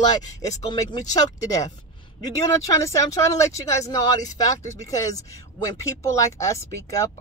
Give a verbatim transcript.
like it's gonna make me choke to death. You get what I'm trying to say? I'm trying to let you guys know all these factors, because when people like us speak up